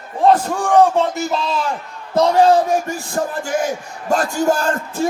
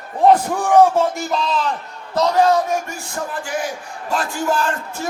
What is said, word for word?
অসুর বদিবার তবে আমি বিশ্বমাঝে বাঁচিবার